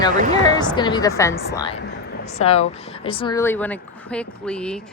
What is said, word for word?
Over here is going to be the fence line. So I just really want to quickly